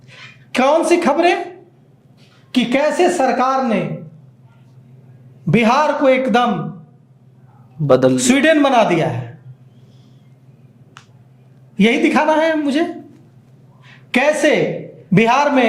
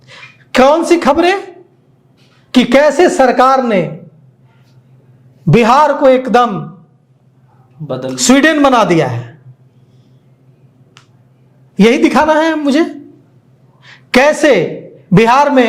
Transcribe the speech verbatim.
कौन सी खबरें? कि कैसे सरकार ने बिहार को एकदम बदल स्वीडन बना दिया है। यही दिखाना है मुझे, कैसे बिहार में